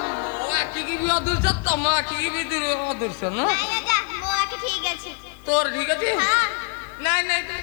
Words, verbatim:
কি কি অদূরছ তোমা কি কি অদূরছ না তোর ঠিক আছে? নাই নাই